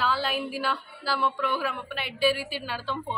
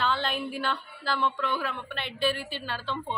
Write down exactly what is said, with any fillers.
ನಾಳೆ ದಿನ ನಮ್ಮ ಪ್ರೋಗ್ರಾಮ್ ಅಪ್ಪನ ಎಡ್ಡೆ ರೀತಿ ನಡ್ತೊಂಡು